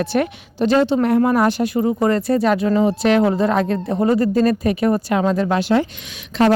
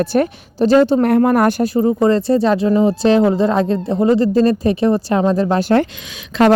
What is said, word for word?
আছে। তো যেহেতু মেহমান আসা শুরু করেছে, যার জন্য হচ্ছে হলুদের আগের হলুদের দিনের থেকে হচ্ছে আমাদের বাসায় খাবার